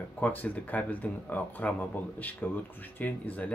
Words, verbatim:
Koaksildi kabelдің құрамы бұл ішкі өткізгіштен изоляция